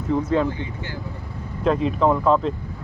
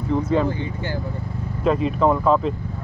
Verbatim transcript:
Fuel भी empty. क्या heat का मतलब कहाँ पे?